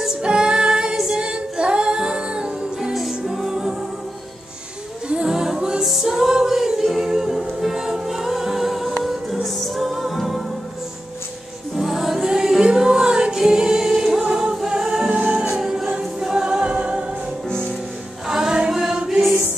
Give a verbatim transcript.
Rising thunder roll, I will soar with you above the storm. Father, you are king over the throne. I will be